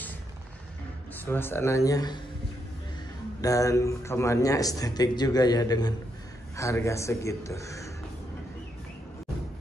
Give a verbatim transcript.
suasananya dan kamarnya estetik juga ya dengan harga segitu.